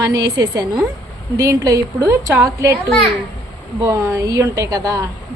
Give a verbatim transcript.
అని వేసేసాను. దీంట్లో ఇప్పుడు చాక్లెట్ ఇవి ఉంటాయి కదా